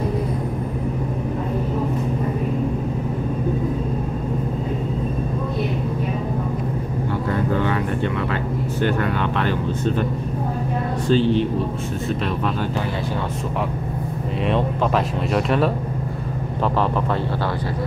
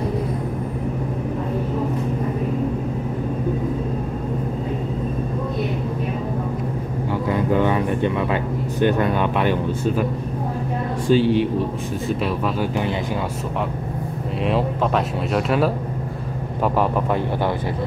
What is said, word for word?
然后刚刚个案的减八百，四月三十号八点五十四分，四一五十四北五发射中阳信号数二，没有八百行为小圈了，八八八八一二大个小圈。